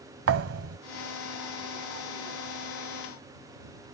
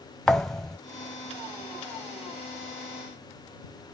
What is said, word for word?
(no speech)